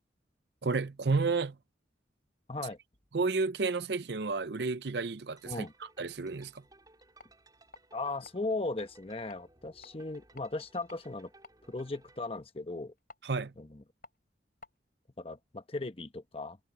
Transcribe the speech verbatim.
これ、この、はい。こういう系の製品は売れ行きがいいとかって最近うん。あったりするんですか？ああ、そうですね。私、まあ私担当したのはあのプロジェクターなんですけど、はい。うん、だから、まあテレビとか、